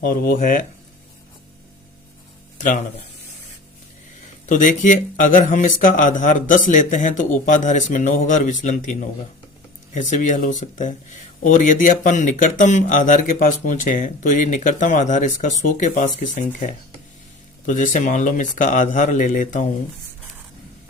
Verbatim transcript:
और वो है तिरानवे। तो देखिए अगर हम इसका आधार दस लेते हैं तो उपाधार इसमें नौ होगा और विचलन तीन होगा, ऐसे भी हल हो सकता है। और यदि अपन निकटतम आधार के पास पहुंचे हैं तो ये निकटतम आधार इसका सौ के पास की संख्या है। तो जैसे मान लो मैं इसका आधार ले लेता हूं